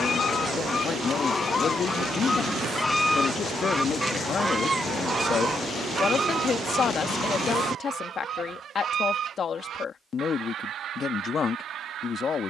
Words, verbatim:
Jonathan paints sawdust in a delicatessen factory at twelve dollars per. Knowed we could get him drunk. He was always